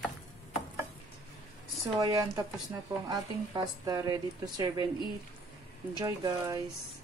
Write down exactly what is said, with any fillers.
So, ayan, tapos na po ang ating pasta. Ready to serve and eat. Enjoy, guys!